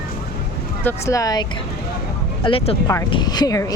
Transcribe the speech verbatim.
Looks like a little park here.